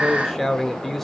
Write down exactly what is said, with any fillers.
heard shouting abuse